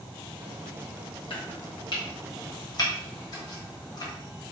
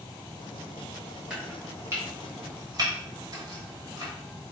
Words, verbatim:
(no speech)